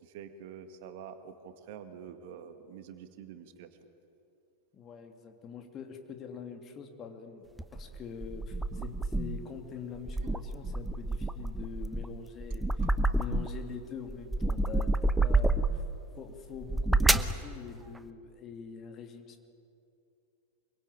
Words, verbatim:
qui fait que ça va au contraire de euh, mes objectifs de musculation. Ouais, exactement. Je peux, je peux dire la même chose par- parce que c'est, c'est- quand tu aimes la musculation, c'est un peu difficile de mélanger, mélanger les deux en même temps. T'as, t'as pas, faut, faut beaucoup de et, de- et un régime